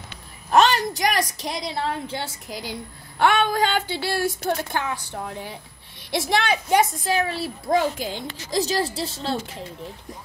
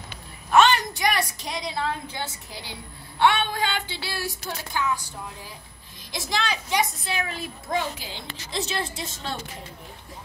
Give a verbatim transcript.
I'm just kidding, I'm just kidding. All we have to do is put a cast on it. It's not necessarily broken, it's just dislocated.